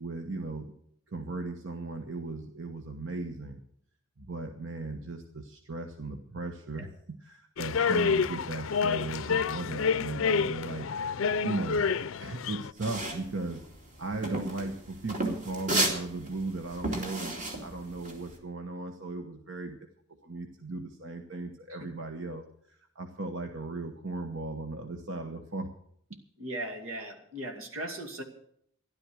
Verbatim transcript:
with, you know, converting someone. It was it was amazing. But man, just the stress and the pressure. thirty point six eight eight, getting three. It's tough because I don't like for people to call me out of the blue that I don't know. I don't know what's going on. So it was very difficult for me to do the same thing to everybody else. I felt like a real cornball on the other side of the phone. Yeah, yeah, yeah. The stress of